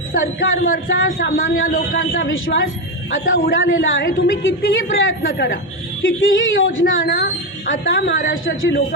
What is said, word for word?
सरकारवरचा सामान्य लोकांचा विश्वास आता उडालेला आहे। तुम्ही कितीही प्रयत्न करा, कितीही योजना आणा, आता महाराष्ट्राची लोक